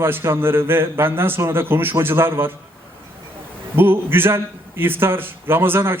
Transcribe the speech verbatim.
başkanları ve benden sonra da konuşmacılar var. Bu güzel iftar, Ramazan akşamı